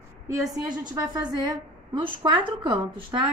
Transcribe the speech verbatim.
E assim a gente vai fazer nos quatro cantos, tá?